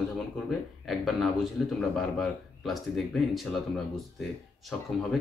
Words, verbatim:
অনুধাবন করবে। একবার না বুঝলে তোমরা বারবার ক্লাসটি দেখবে, ইনশাআল্লাহ তোমরা বুঝতে সক্ষম হবে।